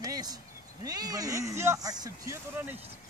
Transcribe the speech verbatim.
Mies. Überlegt ihr, akzeptiert oder nicht?